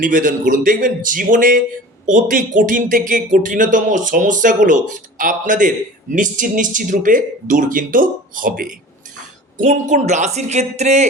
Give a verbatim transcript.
নিবেদন করুন। দেখবেন জীবনে অতি কঠিন থেকে কঠিনতম সমস্যাগুলো আপনাদের নিশ্চিত নিশ্চিত রূপে দূর কিন্তু হবে। কোন কোন রাশির ক্ষেত্রে